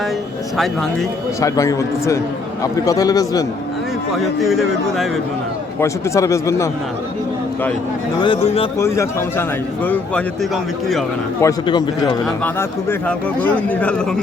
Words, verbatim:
ষাট ভাঙি ষাট ভাঙি বলতেছে। আপনি কত হলে বেচবেন? আমি পঁয়ষট্টি হলে বেচবো, তাই বেচবো না। পঁয়ষট্টি ছাড়া বেচবেন না? তাই দুই মাস পঁচিশ সমস্যা নাই, গরু পঁয়ষট্টি কম বিক্রি হবে না। পঁয়ষট্টি কম বিক্রি হবে না। বাজার খুবই খারাপ, গরু নিবার